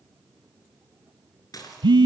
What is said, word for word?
(no speech)